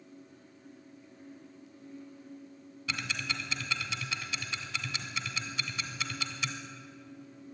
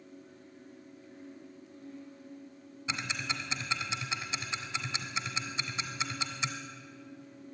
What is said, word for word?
(no speech)